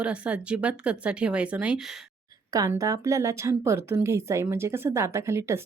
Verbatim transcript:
तर असं अजिबात कच्चा ठेवायचा नाही. कांदा आपल्याला छान परतून घ्यायचा आहे, म्हणजे कसं दाताखाली टच